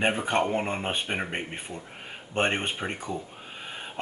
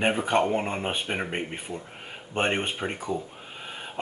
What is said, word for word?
Never caught one on a spinnerbait before, but it was pretty cool.